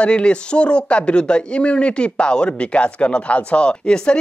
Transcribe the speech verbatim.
शरीरले सो रोगका विरुद्ध immunity power विकास गर्न थाल्छ। यसरी